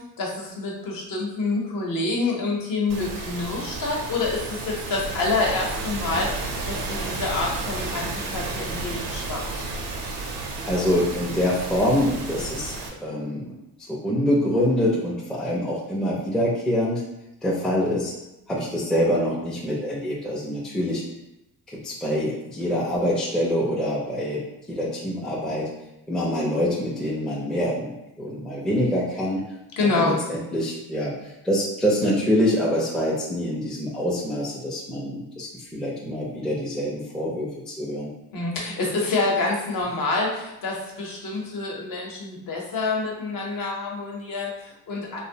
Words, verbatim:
dass es mit bestimmten Kollegen im Team geknirscht hat? Oder ist es jetzt das allererste Mal, dass du diese Art von Quantitativität schwappt? Also in der Form, das ist ähm, so unbegründet und vor allem auch immer wiederkehrend der Fall ist, habe ich das selber noch nicht miterlebt. Also natürlich gibt es bei jeder Arbeitsstelle oder bei jeder Teamarbeit immer mal Leute, mit denen man mehr und mal weniger kann. Genau. Aber letztendlich, ja, das, das natürlich, aber es war jetzt nie in diesem Ausmaße, dass man das Gefühl hat, immer wieder dieselben Vorwürfe zu hören. Es ist ja ganz normal, dass bestimmte Menschen besser miteinander harmonieren und